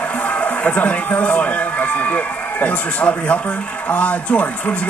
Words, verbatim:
What's up, Nate? How are you? Nice to meet you. Thanks for Celebrity Helper. Uh, George, what did you get?